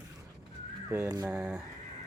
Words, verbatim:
പിന്നെ